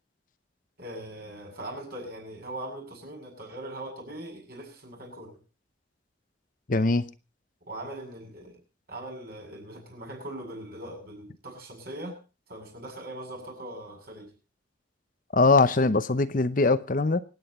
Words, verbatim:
آه، فعمل ط- يعني هو عامل التصميم ان تيار الهواء الطبيعي يلف في المكان كله. جميل. وعمل ان ال- عمل المكان كله بالإضاءة- بالطاقة الشمسية، فمش مدخل اي مصدر طاقة خارجي. اه، عشان يبقى صديق للبيئة والكلام ده.